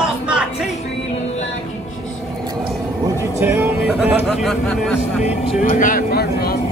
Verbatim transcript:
Off my teeth. Would you tell me that you miss me too? I got it first, Rob.